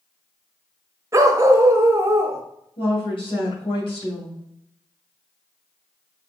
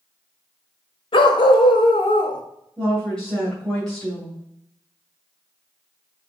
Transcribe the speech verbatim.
Lawford sat quite still.